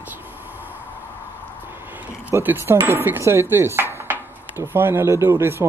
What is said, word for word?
But it's time to fixate this, to finally do this one.